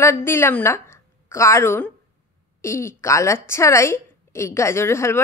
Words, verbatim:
colour দিলাম না, কারণ এই কালার ছাড়াই এই গাজরের হালুয়া